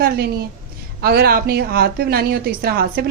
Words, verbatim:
कर लेनी है। अगर आपने हाथ पे बनानी हो तो इस तरह हाथ से